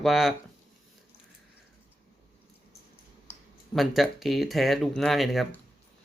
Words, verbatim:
ว่ามันจะเก๋แท้ดูง่ายนะครับ